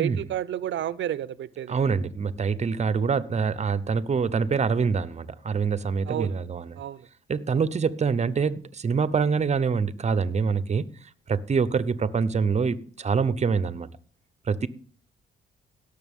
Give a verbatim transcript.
హ్మ్. టైటిల్ కార్డ్‌లో గూడా ఆమె పేరే గదా! పెట్టేది. అవునండి. మ టైటిల్ కార్డ్ గూడా ఆహ్, ఆహ్, తనకు తన పేరు అరవింద అనమాట. 'అరవింద సమేత అవును. వీరరాఘవ' అనండి. అవును. అయితే తనొచ్చి చెప్తదండి. అంటే సినిమా పరంగానే గానివ్వండి కాదండి మనకి ప్రతి ఒక్కరికి ప్రపంచంలో ఇది చాలా ముఖ్యమైనదనమాట. ప్రతి